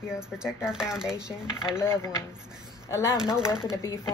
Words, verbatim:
Protect our foundation, our loved ones. Allow no weapon to be formed